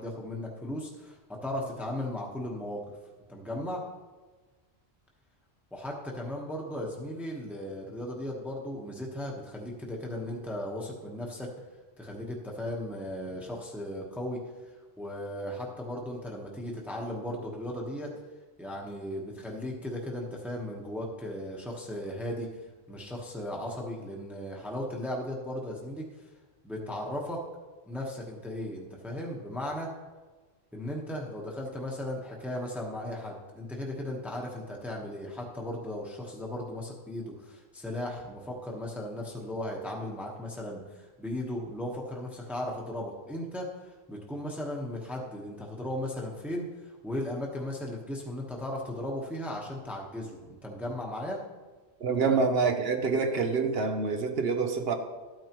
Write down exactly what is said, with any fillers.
ياخد منك فلوس هتعرف تتعامل مع كل المواقف. انت مجمع؟ وحتى كمان برضه يا زميلي الرياضه ديت برضه ميزتها بتخليك كده كده ان انت واثق من نفسك، تخليك انت فاهم شخص قوي. وحتى برضه انت لما تيجي تتعلم برضه الرياضه ديت يعني بتخليك كده كده انت فاهم من جواك شخص هادي مش شخص عصبي، لان حلاوه اللعبه ديت برضه يا زميلي بتعرفك نفسك انت ايه، انت فاهم؟ بمعنى ان انت لو دخلت مثلا حكايه مثلا مع اي حد انت كده كده انت عارف انت هتعمل ايه، حتى برضه لو الشخص ده برضه ماسك بايده سلاح مفكر مثلا نفسه اللي هو هيتعامل معاك مثلا بايده، اللي هو فكر نفسك هيعرف يضربك، انت بتكون مثلا متحدد انت هتضربه مثلا فين وايه الاماكن مثلا اللي في جسمه ان انت هتعرف تضربه فيها عشان تعجزه. انت مجمع معايا؟ انا مجمع معاك. يعني انت كده اتكلمت عن مميزات الرياضه بصفه